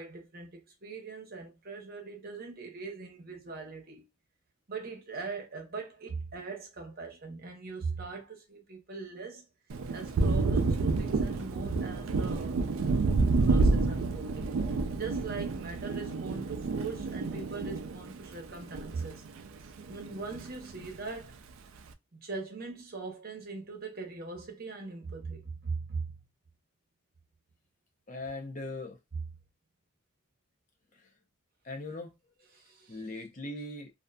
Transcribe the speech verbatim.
different experience and pressure. It doesn't erase individuality, but it add, but it adds compassion, and you start to see people less as problems to fix and more as the process unfolding. Just like matter respond to force and people respond to circumstances. And once you see that, judgment softens into the curiosity and empathy. And uh, and you know, lately